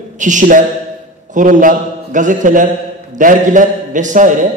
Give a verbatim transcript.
kişiler, kurumlar, gazeteler, dergiler vesaire